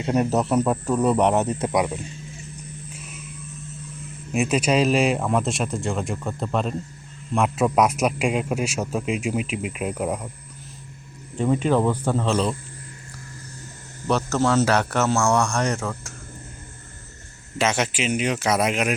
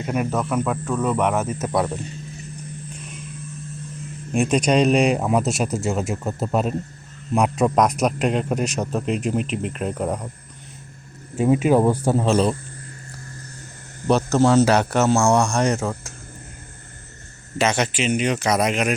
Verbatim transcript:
এখানে দোকানপাটগুলো ভাড়া দিতে পারবেন। নিতে চাইলে আমাদের সাথে যোগাযোগ করতে পারেন। মাত্র পাঁচ লাখ টাকা করে শতক এই জমিটি বিক্রয় করা হবে। জমিটির অবস্থান হলো বর্তমান ঢাকা মাওয়া হাই রোড, ঢাকা কেন্দ্রীয় কারাগারের